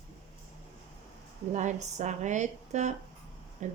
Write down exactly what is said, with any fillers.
Là, elle s'arrête. Elle